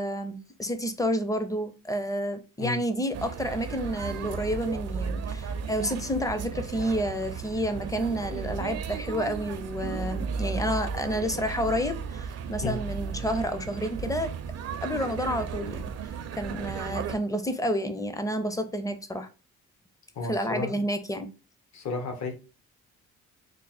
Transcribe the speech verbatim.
سيتي ستارز برضو، يعني مم. دي اكتر اماكن اللي قريبه مني يعني. وسيتي سنتر على فكره في في مكان للالعاب حلوه قوي، يعني انا انا لسه رايحه قريب مثلا مم. من شهر او شهرين كده قبل رمضان على طول يعني. كان كان لطيف قوي يعني، انا انبسطت هناك بصراحه في هو الالعاب اللي الصراحة هناك يعني. الصراحة فايت